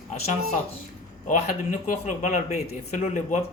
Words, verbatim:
عشان خاطر واحد منكم يخرج بره البيت اقفلوا الابواب